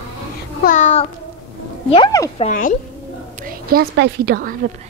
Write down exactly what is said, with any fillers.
Well, you're my friend. Yes, but if you don't have a friend,